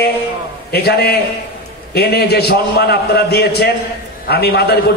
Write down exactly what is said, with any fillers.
এখানে এনে যে সম্মান আপনারা দিয়েছেন, আমি মাদারীপুর